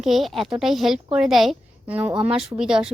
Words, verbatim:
কে এতটাই হেল্প করে দেয় আমার সুবিধা